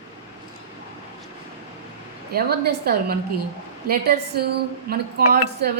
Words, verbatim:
ఎవరు తెస్తారు మనకి లెటర్స్, మనకి కార్డ్స్